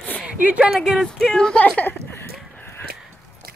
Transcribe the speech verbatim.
You trying to get us killed?